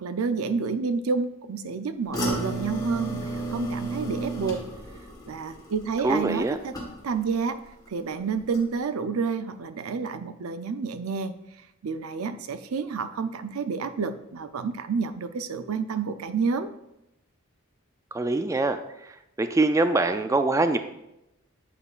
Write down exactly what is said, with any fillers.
hoặc là đơn giản gửi meme chung cũng sẽ giúp mọi người gần nhau hơn và không cảm thấy bị ép buộc. Và khi thấy Thú ai đó vị á. thích tham gia thì bạn nên tinh tế rủ rê hoặc là để lại một lời nhắn nhẹ nhàng. Điều này á, sẽ khiến họ không cảm thấy bị áp lực mà vẫn cảm nhận được cái sự quan tâm của cả nhóm. Có lý nha. Vậy khi nhóm bạn có quá nhiều